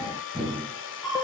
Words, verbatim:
(no speech)